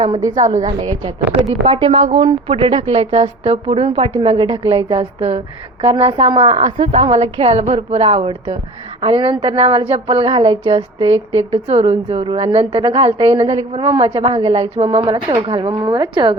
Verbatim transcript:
मध्ये चालू झालं. याच्यात कधी पाठीमागून पुढे ढकलायचं असतं, पुढून पाठीमागे ढकलायचं असतं, कारण असं आम्हा असंच आम्हाला खेळायला भरपूर आवडतं. आणि नंतर ना आम्हाला चप्पल घालायची असते एकटे एकटं चोरून चोरून, आणि नंतर घालता येणं झाली की पण मम्माच्या मागे लागायची, मम्मा मला च घाल, मम्मा मला च घाल.